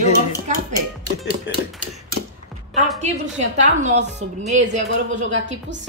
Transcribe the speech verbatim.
Eu gosto de café. Aqui, bruxinha, tá a nossa sobremesa e agora eu vou jogar aqui por cima.